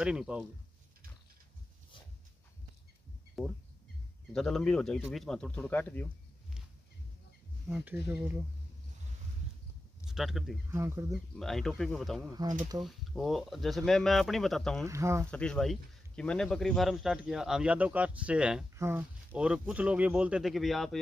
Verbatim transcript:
कर ही नहीं पाओगे। और ज़्यादा लंबी हो जाएगी तो बीच में थोड़ा थोड़ा काट दियो। हाँ ठीक है बोलो। स्टार्ट कर दी? हाँ कर दो। आई टॉपिक पे बताऊंगा। हाँ बताओ। वो जैसे मैं मैं अपनी बताता हूँ। हाँ सतीश भाई कि मैंने बकरी फार्म स्टार्ट किया, हम यादव कास्ट से हैं। हाँ और कुछ लोग ये बोलते थे कि भाई आप